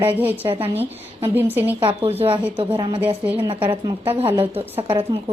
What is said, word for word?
घ्यायच्यात आणि भीमसेनी कापूर जो आहे तो घरामध्ये असलेली नकारात्मकता घालवतो. सकारात्मक